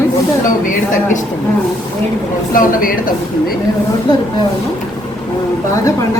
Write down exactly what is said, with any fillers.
ఒంట్లో వేడి తగ్గిస్తుంది, ఒంట్లో ఉన్న వేడి తగ్గుతుంది. రోడ్లో రుబ్బేవాళ్ళం బాగా పండ